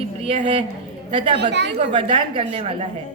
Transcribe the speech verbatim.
प्रिय है तथा भक्ति को प्रदान करने वाला है।